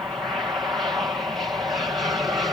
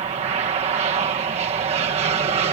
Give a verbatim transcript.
(no speech)